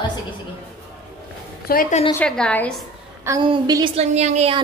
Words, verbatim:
Oh, sige, sige. So, ito na siya, guys. Ang bilis lang niyang i-